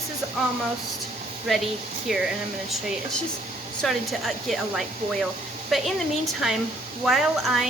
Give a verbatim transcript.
This is almost ready here, and I'm going to show you. It's just starting to get a light boil. But in the meantime, while I